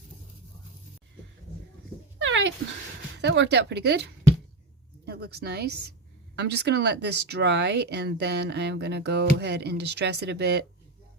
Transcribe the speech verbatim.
Alright, that worked out pretty good. It looks nice. I'm just going to let this dry, and then I'm going to go ahead and distress it a bit